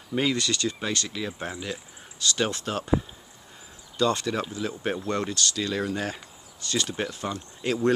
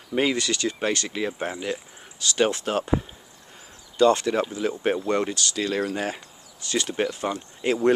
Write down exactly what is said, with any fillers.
Me, this is just basically a Bandit, stealthed up, dafted up with a little bit of welded steel here and there. It's just a bit of fun. It will